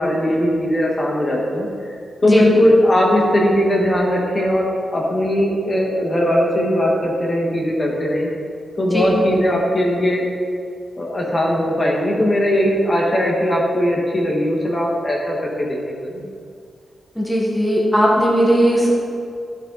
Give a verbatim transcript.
हमारे लिए भी चीज़ें आसान हो जाती हैं। तो जी। बिल्कुल आप इस तरीके का ध्यान रखें और अपनी अ, घरवालों से भी बात करते रहें, चीज़ें करते रहें, तो बहुत जी। चीज़ें आपके लिए अ, आसान हो पाएँगी। तो मेरा यही आशा है कि आपको ये अच्छी लगी हो सलाह, आप ऐसा करके देखें कभी। जी, जी। आपने मेरे इस